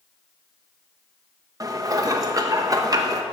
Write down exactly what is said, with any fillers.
(no speech)